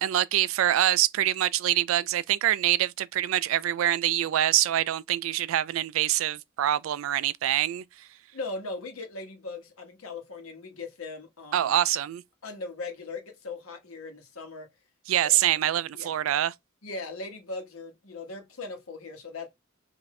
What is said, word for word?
And lucky for us, pretty much ladybugs, I think, are native to pretty much everywhere in the U S, so I don't think you should have an invasive problem or anything. No, no, we get ladybugs. I'm in California, and we get them Oh, um, awesome. on the regular. It gets so hot here in the summer Yeah, that same. I live in yeah, Florida. yeah, ladybugs are you know they're plentiful here, so that